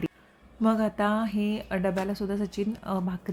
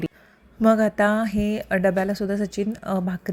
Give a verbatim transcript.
मग आता हे डब्याला सुद्धा सचिन भाकरी